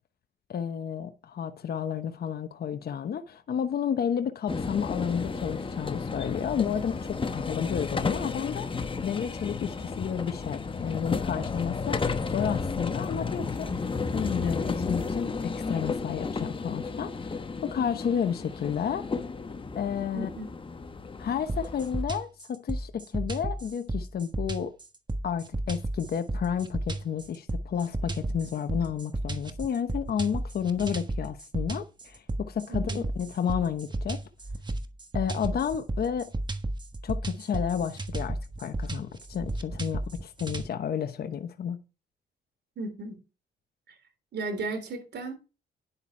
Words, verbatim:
eee, hatıralarını falan koyacağını ama bunun belli bir kapsama alanında çalışacağını söylüyor. Bu arada bu çok havalı bir uygulama ama onda demir çelik işçisi gibi bir şey. Yani bunu karşılaması zor aslında ama diyor ki ben işim için ekstra mesai yapacağım falan filan. Bu karşılıyor bir şekilde. Eee, her seferinde satış ekibi diyor ki işte bu artık eskidi, Prime paketimiz, işte Plus paketimiz var, bunu almak zorundasın. Yani seni almak zorunda bırakıyor aslında. Yoksa kadın hani tamamen gidecek. Ee, adam ve çok kötü şeylere başvuruyor artık para kazanmak için. Yani kimsenin yapmak istemeyeceği, öyle söyleyeyim sana. Hı hı. Ya gerçekten